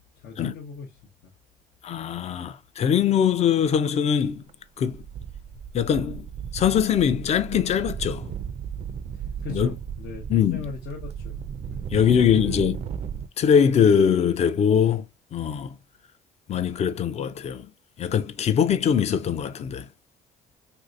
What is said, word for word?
잘 챙겨보고 있습니다. 아, 데릭 로즈 선수는 그 약간 선수 생명이 짧긴 짧았죠. 여, 그렇죠. 네, 음, 생활이 짧았죠. 여기저기 이제 트레이드 되고, 어, 많이 그랬던 것 같아요. 약간 기복이 좀 있었던 것 같은데.